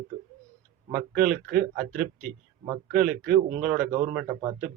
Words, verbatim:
மக்களுக்கு அதிருப்தி, மக்களுக்கு உங்களோட கவர்மெண்ட்டை பார்த்து